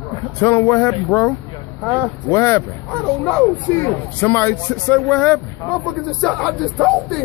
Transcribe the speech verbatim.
Tell him what happened, bro. Huh? What happened? I don't know. Shit. Somebody say what happened. Motherfuckers just shot. I just told them.